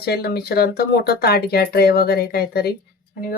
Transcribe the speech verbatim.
मिश्रण तर मोठं ताट घ्या, ट्रे वगैरे काहीतरी आणि